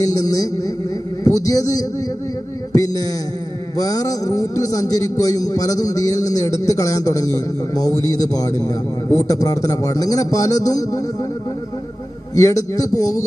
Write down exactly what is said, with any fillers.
നിന്ന് പുതിയത് പിന്നെ വേറെ റൂട്ടിൽ സഞ്ചരിക്കുകയും പലതും ദീനിൽ നിന്ന് എടുത്തു കളയാൻ തുടങ്ങി. മൗലീദ് പാടില്ല, കൂട്ടപ്രാർത്ഥന പാടില്ല, ഇങ്ങനെ പലതും എടുത്തു പോവുക.